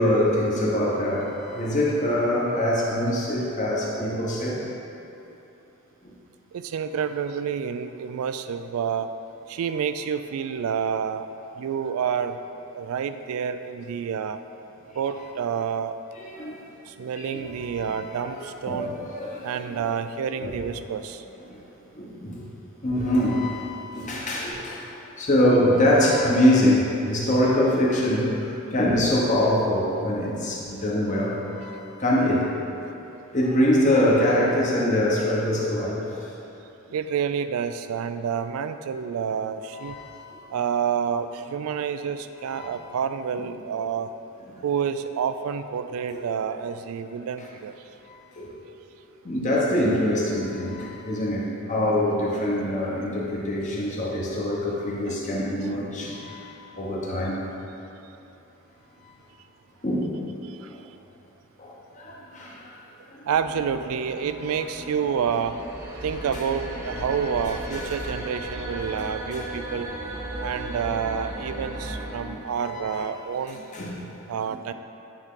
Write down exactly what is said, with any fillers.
uh, things about that. Is it uh, as immersive as people say? It's incredibly in- immersive. Uh, she makes you feel uh, you are right there in the uh, boat, uh, smelling the uh, dump stone and uh, hearing the whispers. So that's amazing. Historical fiction can be so powerful when it's done well, can't it? It brings the characters and their struggles to life. It really does. And uh, Mantle, uh, she uh, humanizes Ca- uh, Cornwell, uh, who is often portrayed uh, as a villain figure. That's the interesting thing, isn't it? How different uh, interpretations of historical figures can emerge over time. Absolutely, it makes you uh, think about how uh, future generation will uh, view people and uh, events from our uh, own uh, time.